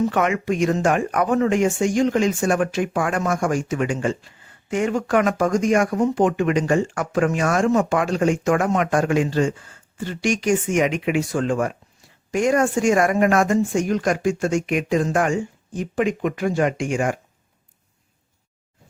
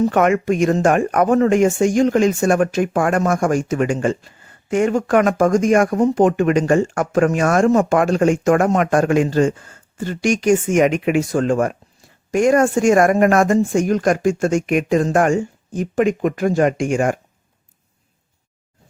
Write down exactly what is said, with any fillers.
காழ்ப்பு இருந்தால் அவனுடைய செய்யுள்களில் சிலவற்றை பாடமாக வைத்து விடுங்கள். தேர்வுக்கான பகுதியாகவும் போட்டு விடுங்கள். அப்புறம் யாரும் அப்பாடல்களை தொடமாட்டார்கள் என்று திரு டி கே சி அடிக்கடி சொல்லுவார். பேராசிரியர் அரங்கநாதன் செய்யுள் கற்பித்ததை கேட்டிருந்தால் இப்படி குற்றஞ்சாட்டுகிறார்.